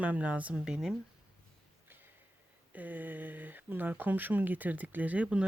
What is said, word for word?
lazım benim. Ee, bunlar komşumun getirdikleri. Bunlar